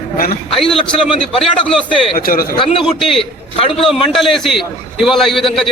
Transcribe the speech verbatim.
ఐదు లక్షల మంది పర్యాటకులు వస్తే కన్నుగుట్టి కడుపులో మంటలేసి ఇవాళ ఈ విధంగా